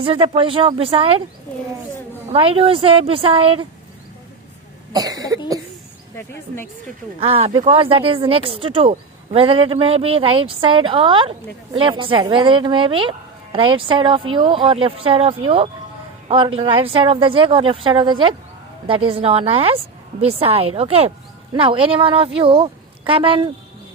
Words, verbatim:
Is it the position of beside? Yes. Why do you say beside? That is, that is next to. Ah, because that is next to. Whether it may be right side or left, left side. Whether it may be right side of you or left side of you, or right side of the jug or left side of the jug, that is known as beside. Okay. Now, any one of you come and